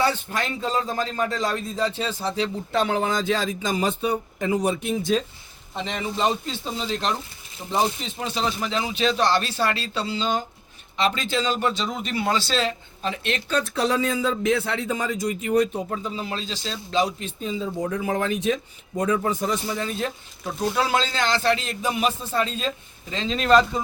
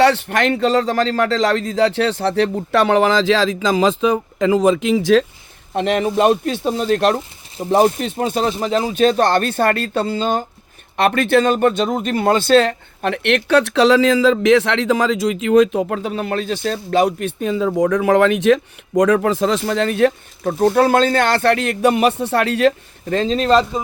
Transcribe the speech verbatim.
Fine colour તમારી માટે લાવી દીધા છે, સાથે બુટ્ટા મળવાના છે. આ રીતના મસ્ત એનું વર્કિંગ છે અને એનું બ્લાઉઝ પીસ તમને દેખાડું તો બ્લાઉઝ પીસ પણ સરસ મજાનું છે. તો આવી સાડી તમને આપણી ચેનલ પર જરૂરથી મળશે અને એક જ કલરની અંદર બે સાડી તમારે જોઈતી હોય તો પણ તમને મળી જશે. બ્લાઉઝ પીસની અંદર બોર્ડર મળવાની છે, બોર્ડર પણ સરસ મજાની છે. તો ટોટલ મળીને આ સાડી એકદમ મસ્ત સાડી છે. રેન્જની વાત કરું